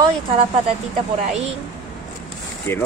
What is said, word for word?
Hoy está la patatita por ahí.